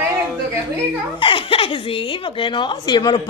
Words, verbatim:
¡Qué rico! Sí, ¿por qué no? Si yo me los